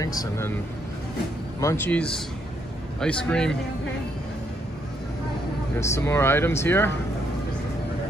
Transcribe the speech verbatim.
drinks, and then munchies, ice cream. There's some more items here.